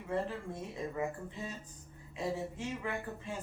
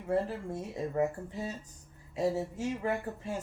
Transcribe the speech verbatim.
Render me a recompense, and if ye recompense